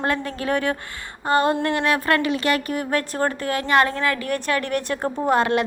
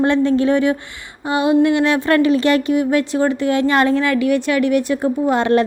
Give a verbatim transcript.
നമ്മളെന്തെങ്കിലും ഒരു ഒന്നിങ്ങനെ ഫ്രണ്ടിലേക്കാക്കി വെച്ച് കൊടുത്തു കഴിഞ്ഞാൽ ആളിങ്ങനെ അടി വെച്ച് അടി വെച്ചൊക്കെ പോവാറുള്ളത്.